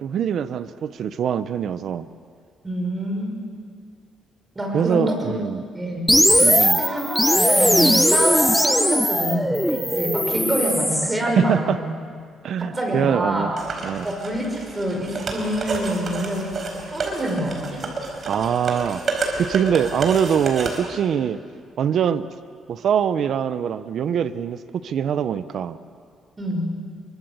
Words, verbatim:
좀 흘리면서 하는 스포츠를 좋아하는 편이어서. 음, 나 그런 그래서, 음, 똑똑해. 음, 음. 스포츠는 한번 싸움 정도는 했는데 이제 막 길거리에서 막 괴한이 많아. 갑자기 계란을 많이 해. 막 아, 뭐 물리치스 있는 소리를 나. 아, 그치. 근데 아무래도 복싱이 완전 뭐 싸움이라는 거랑 좀 연결이 돼 있는 스포츠이긴 하다 보니까. 음.